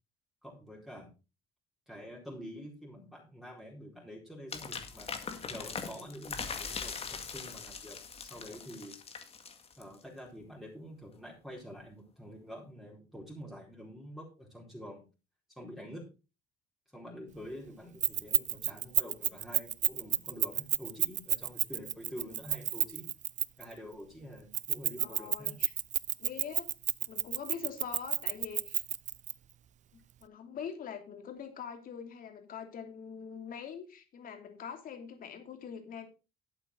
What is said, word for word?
cộng với cả cái tâm lý khi mà bạn nam ấy, bởi bạn ấy trước đây rất nhiều mà nhiều có bạn nữ tập trung vào làm việc, sau đấy thì uh, tách ra thì bạn ấy cũng kiểu lại quay trở lại một thằng nghịch ngợm này, tổ chức một giải đấm bốc ở trong trường, xong bị đánh ngất, xong bạn nữ tới thì bạn nữ thì cái vào chán, bắt đầu cả hai mỗi người một con đường ấy, ẩu chỉ ở trong cái tuyển cái từ rất hay, ẩu chỉ, cả hai đều ẩu chỉ, là mỗi người đi một con đường khác. Rồi, biết, mình cũng có biết sơ sơ, tại vì mình không biết là mình có đi coi chưa hay là mình coi trên máy, nhưng mà mình có xem cái bản của Trường Việt Nam